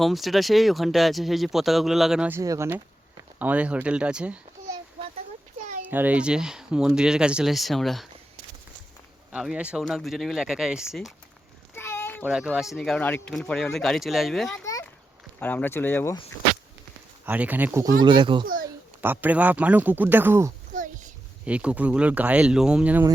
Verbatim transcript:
হোমস্টেটা সেই ওখানটায় আছে, সেই যে পতাকাগুলো লাগানো আছে ওখানে আমাদের হোটেলটা আছে। আর এই যে মন্দিরের কাছে চলে এসেছি আমরা, আমি আর সৌনক দুজনে মিলে একা একা এসেছি, ওরা কেউ আসেনি কারণ আরেকটুখানি পরে আমাদের গাড়ি চলে আসবে আর আমরা চলে যাব। আর এখানে কুকুরগুলো দেখো, বাপরে বাপ মানু কুকুর দেখো, এই কুকুরগুলোর গায়ে লোম যেন মনে